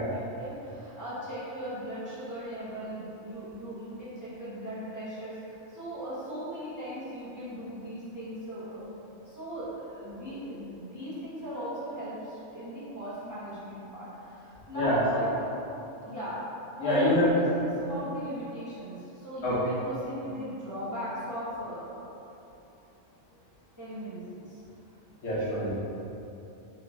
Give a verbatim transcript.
Okay, uh, check your blood sugar level. You you you can check your blood pressures. So uh, so many times you can do these things. So uh, so uh, the these things are also helps in the cost management part. Now, Yeah. uh, yeah, uh, Yeah. let me You. discuss about the limitations so you Okay. can proceed with the drawbacks of uh, telemedicines. Yeah. Surely.